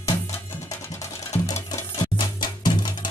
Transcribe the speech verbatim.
(no speech)